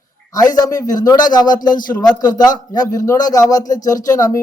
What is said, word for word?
आयज आम्ही विरनोडा गावांतल्यान सुरवात करता. ह्या विरनोडा गावांतले चर्चेन आम्ही